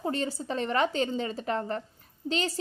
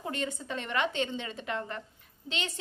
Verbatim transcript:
குடியரசுத் தலைவராக தேர்ந்தெடுத்துட்டாங்க. தேசிய